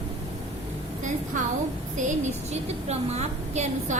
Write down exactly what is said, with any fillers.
संस्थाओं से निश्चित प्रमाप के अनुसार